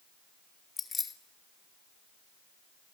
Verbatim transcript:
(no speech)